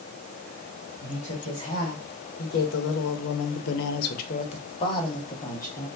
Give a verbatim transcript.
And he took his hat. He gave the little old woman the bananas, which were at the bottom of the bunch, and